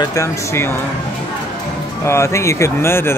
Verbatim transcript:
Redemption. Oh, I think you could murder